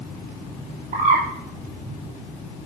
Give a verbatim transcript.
(no speech)